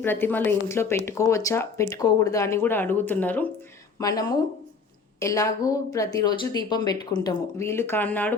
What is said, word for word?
ప్రతిమలు ఇంట్లో పెట్టుకోవచ్చా పెట్టుకోకూడదా అని కూడా అడుగుతున్నారు. మనము ఎలాగూ ప్రతిరోజు దీపం పెట్టుకుంటాము, వీలు కాన్నాడు